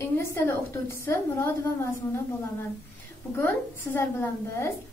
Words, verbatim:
ingliz tili o'qituvchisi Murodova Mazmuna bo'laman. Bugun sizlar bilan biz